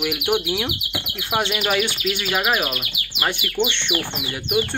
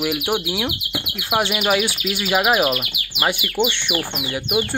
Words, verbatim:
ele todinho e fazendo aí os pisos da gaiola. Mas ficou show, família. Todos